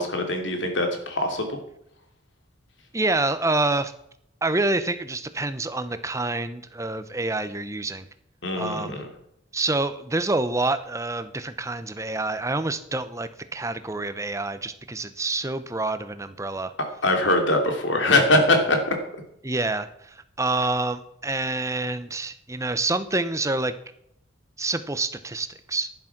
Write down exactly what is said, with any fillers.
kind of thing. Do you think that's possible? Yeah, uh, I really think it just depends on the kind of A I you're using. Mm. Um, so there's a lot of different kinds of A I. I almost don't like the category of A I just because it's so broad of an umbrella. I've heard that before. Yeah. Um, and, you know, some things are like simple statistics.